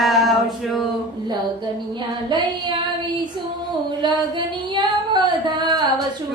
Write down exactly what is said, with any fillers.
આવશું લગનિયા લઈ આવીશું લગનિયા વધાવશું